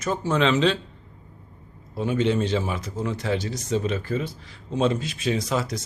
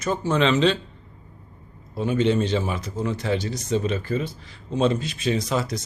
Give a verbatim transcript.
Çok mu önemli? Onu bilemeyeceğim artık. Onun tercihini size bırakıyoruz. Umarım hiçbir şeyin sahtesi